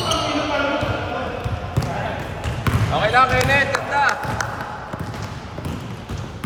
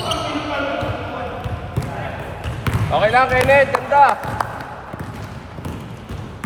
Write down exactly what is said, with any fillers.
Okay lang, Kenneth. Ganda.